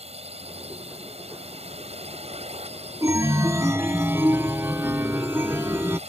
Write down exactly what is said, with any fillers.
(no speech)